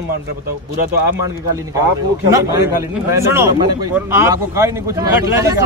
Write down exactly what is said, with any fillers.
मान रहे बताओ, बुरा तो आप मान के गाली निकाल रहे हो। आप गाली नहीं, सुनो आपको खाई नहीं कुछ।